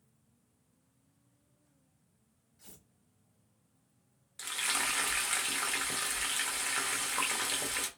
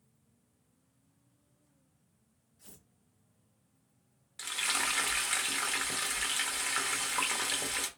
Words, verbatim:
(no speech)